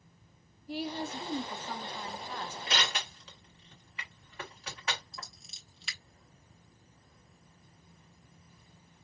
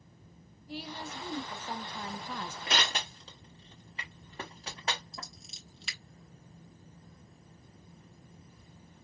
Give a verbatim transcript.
He has been for some time past.